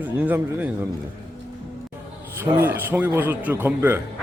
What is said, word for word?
인삼주네 인삼주. 송이, 송이버섯주 건배.